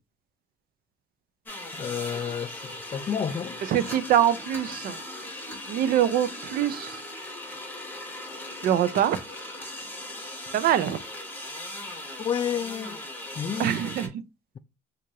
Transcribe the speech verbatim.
Euh, ça se mange, non? Parce que si tu as en plus mille euros plus le repas, c'est pas mal. Oui. Mmh.